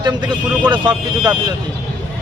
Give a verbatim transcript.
থেকে শুরু করে সব কিছু গাফিলতি।